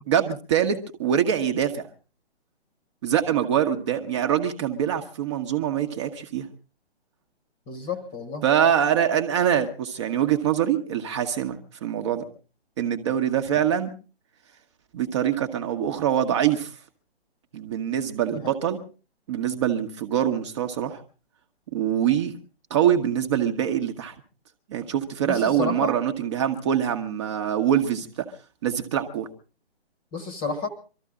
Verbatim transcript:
جاب التالت ورجع يدافع، زق ماجواير قدام. يعني الراجل كان بيلعب في منظومه ما يتلعبش فيها. بالظبط والله. فانا انا أنا- بص، يعني وجهه نظري الحاسمه في الموضوع ده ان الدوري ده فعلا بطريقه او باخرى هو ضعيف بالنسبه للبطل، بالنسبه للانفجار ومستوى صلاح، وقوي بالنسبه للباقي اللي تحت. يعني شفت فرق بص لاول مره الصراحه نوتنجهام، فولهام، آه، وولفز، بتاع الناس دي بتلعب كوره. بص الصراحه